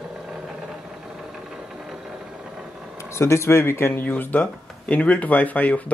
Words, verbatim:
So this way we can use the inbuilt Wi-Fi of the